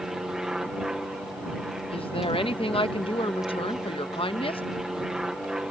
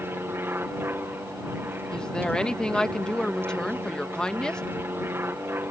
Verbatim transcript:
Is there anything I can do in return for your kindness?"